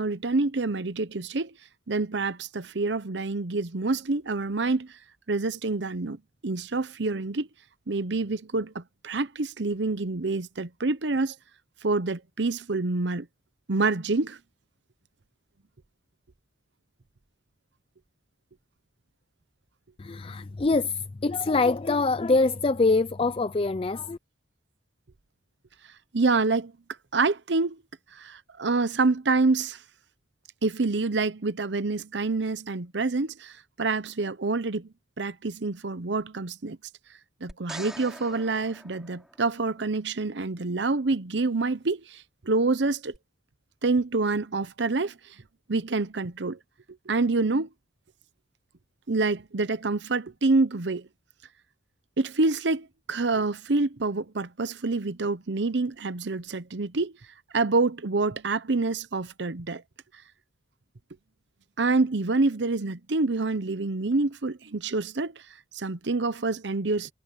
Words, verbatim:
Returning to a meditative state, then perhaps the fear of dying is mostly our mind resisting the unknown. Instead of fearing it, maybe we could uh, practice living in ways that prepare us for that peaceful mer- merging. Yes, it's like the there's the wave of awareness. Yeah, like I think uh, sometimes if we live like with awareness, kindness, and presence, perhaps we are already practicing for what comes next. The quality of our life, the depth of our connection, and the love we give might be closest thing to an afterlife we can control. And you know, like that a comforting way. It feels like uh, feel pow- purposefully without needing absolute certainty about what happiness after death. And even if there is nothing behind living meaningful ensures that something of us endures